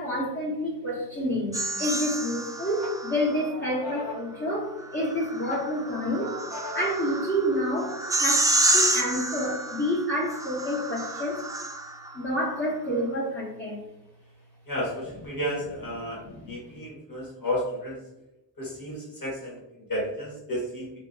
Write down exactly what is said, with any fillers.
Constantly questioning, is this useful? Will this help my future? Is this worth my time? And teaching now has to answer these unspoken questions, not just deliver content. Yeah, social media has uh, deeply influenced how students perceive sex and intelligence. They see pe-